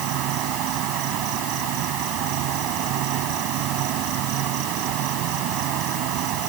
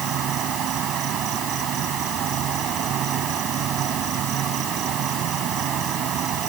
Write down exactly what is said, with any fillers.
(no speech)